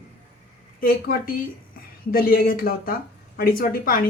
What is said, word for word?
एक वाटी दलिया घेतला होता, अडीच वाटी पाणी